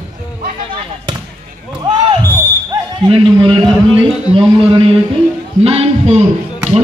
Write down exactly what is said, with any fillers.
இரண்டு முறை Omalur அணியிற்கு nine four